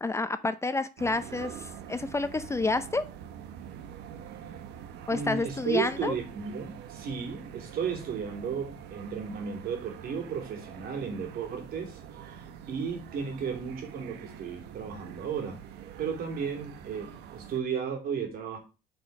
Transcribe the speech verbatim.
A, a, aparte de las clases, ¿eso fue lo que estudiaste? ¿O estás mm, estudiando? estudiando? Sí, estoy estudiando entrenamiento deportivo profesional en deportes y tiene que ver mucho con lo que estoy trabajando ahora. Pero también he estudiado y he trabajado